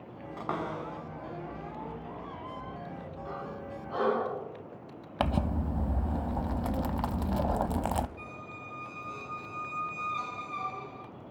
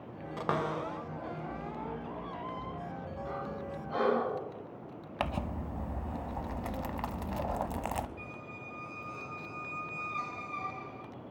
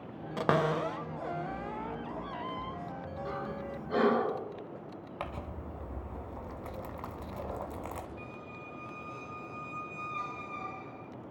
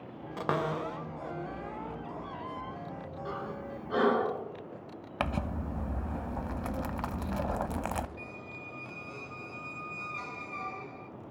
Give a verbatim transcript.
(no speech)